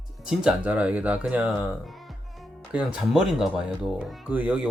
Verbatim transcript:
진짜 안 자라요. 여기다 그냥 그냥 잔머리인가 봐. 얘도 그 여기